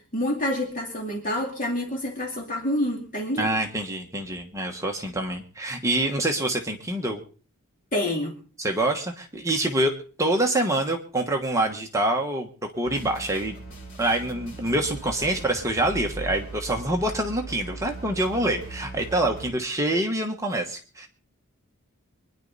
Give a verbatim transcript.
muita agitação mental que a minha concentração tá ruim, entende? Ah, entendi, entendi. É, eu sou assim também. E não sei se você tem Kindle. Tenho. Você gosta? E tipo, eu, toda semana eu compro algum lá digital, procuro e baixo. Aí, aí no, no meu subconsciente parece que eu já li. Eu falei, aí eu só vou botando no Kindle. Falei, ah, um dia eu vou ler. Aí tá lá, o Kindle cheio e eu não começo.